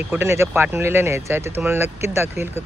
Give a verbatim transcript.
कुठे न्यायचं, पाटणवलीला न्यायचं आहे, ते तुम्हाला नक्कीच दाखवेल.